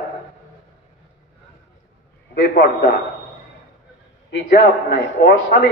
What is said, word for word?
বেপর্দা, হিজাব নাই, অশালীন